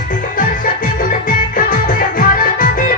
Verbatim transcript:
(no speech)